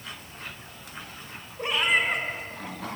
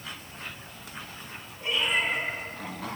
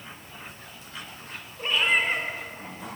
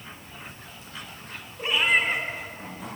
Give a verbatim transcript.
(no speech)